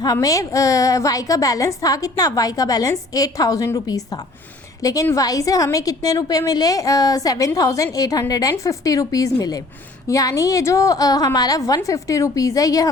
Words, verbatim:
हमें वाई का बैलेंस था कितना, वाई का बैलेंस एट थाउजेंड रुपीज़ था, लेकिन वाई से हमें कितने रुपए मिले, seven thousand eight hundred and fifty rupees मिले। यानी ये जो uh, हमारा वन फिफ्टी रुपीज़ है ये